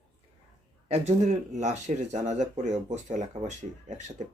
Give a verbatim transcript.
একজনের লাশের জানাজা পড়ে অভ্যস্ত এলাকাবাসী একসাথে